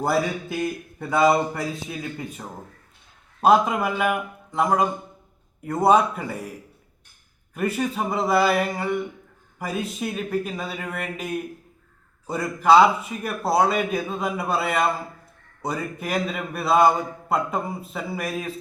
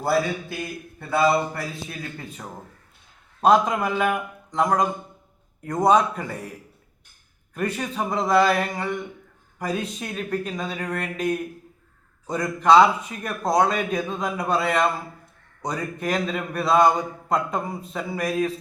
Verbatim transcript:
വരുത്തി പിതാവ് പരിശീലിപ്പിച്ചു. മാത്രമല്ല, നമ്മുടെ യുവാക്കളെ കൃഷി സമ്പ്രദായങ്ങൾ പരിശീലിപ്പിക്കുന്നതിന് വേണ്ടി ഒരു കാർഷിക കോളേജ് എന്ന് തന്നെ പറയാം, ഒരു കേന്ദ്രം പിതാവ് പട്ടം സെൻറ്റ് മേരീസ്